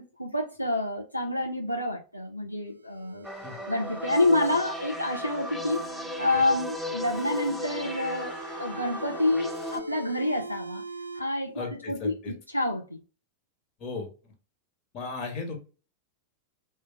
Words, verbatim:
खूपच अ, चांगलं आणि बरं वाटतं म्हणजे अ, गणपती आणि मला एक आशा होती की अ, लग्नानंतर अ, गणपती आपल्या घरी असावा. हा एक माझी अगदीच, छोटी अगदीच. इच्छा होती. हो. मग आहे तो